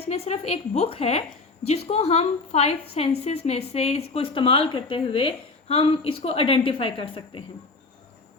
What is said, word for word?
इसमें सिर्फ एक बुक है जिसको हम फाइव सेंसेस में से इसको इस्तेमाल करते हुए हम इसको आइडेंटिफाई कर सकते हैं।